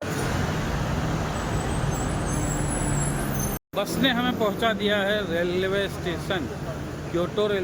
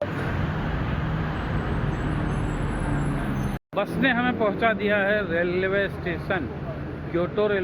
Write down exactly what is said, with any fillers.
बस ने हमें पहुंचा दिया है रेलवे स्टेशन, क्योटो रेलवे